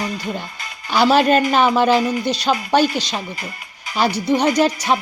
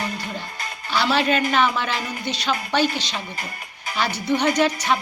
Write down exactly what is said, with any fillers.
বন্ধুরা, আমার রান্না আমার আনন্দে সবাইকে স্বাগত। আজ দু হাজার ছাব্বিশ